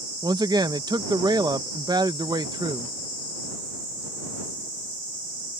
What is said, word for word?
Once again, they took the rail up and battered their way through.